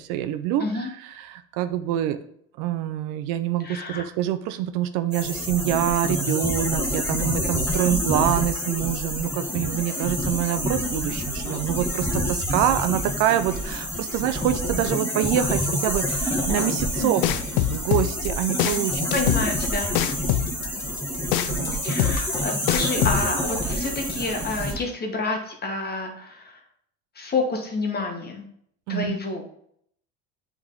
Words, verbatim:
всё я люблю. Мгм. Как бы, э, я не могу сказать, что я живу в прошлом, потому что у меня же семья, ребенок, я там мы там строим планы с мужем. Ну, как бы, мне кажется, мы, наоборот, в будущем живем. Ну, вот просто тоска, она такая вот. Просто, знаешь, хочется даже вот поехать хотя бы на месяцок в гости, а не получится. Понимаю тебя. Э, скажи, а вот всё-таки, э, если брать, а, фокус внимания Мгм. твоего